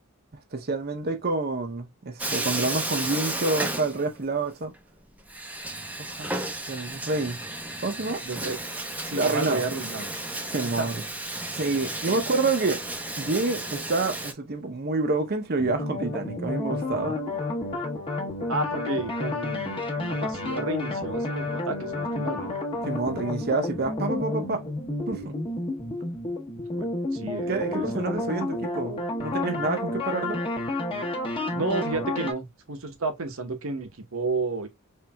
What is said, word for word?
Especialmente con, este, con granos con ginkgo, o sea, el reafilado, eso. Eso, el rey. ¿Cómo se llama? La reina. Sí, no. Sí, yo me acuerdo que Jin está en su tiempo muy broken si lo llevas con Titanic, a mí me gustaba. Ah, porque hace una reinicio, hace un ataque, se lo que no, reiniciabas y pegas pa pa pa pa pa. Sí, ¿Qué, ¿Qué personajes había en tu equipo? ¿No tenías nada con qué pararlo? No, fíjate que no. Justo estaba pensando que en mi equipo